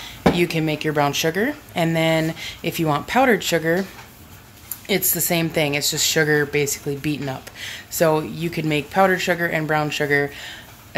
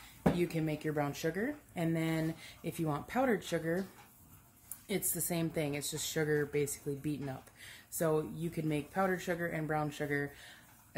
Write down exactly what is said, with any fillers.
you can make your brown sugar. And then if you want powdered sugar, it's the same thing. It's just sugar basically beaten up. So you could make powdered sugar and brown sugar